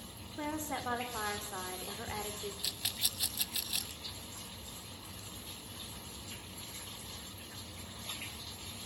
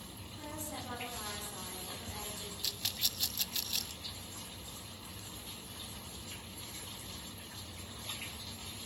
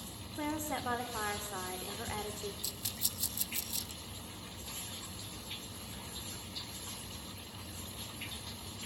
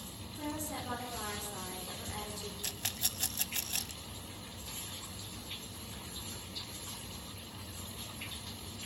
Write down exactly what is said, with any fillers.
Clara sat by the fireside, and her attitude